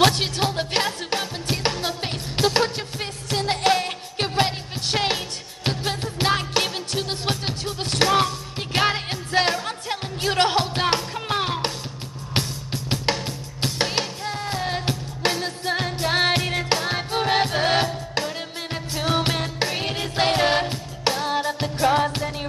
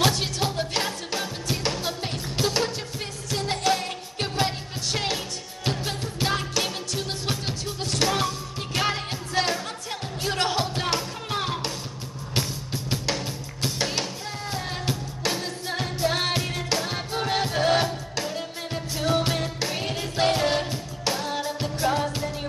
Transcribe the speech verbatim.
What you told the past to up and tease in the face. So put your fists in the air, get ready for change. Suspense is not given to the swift or to the strong. You gotta endure, I'm telling you to hold on, come on. Because when the sun died, he didn't die forever. Put him in a tomb and three days later, he got up the cross and he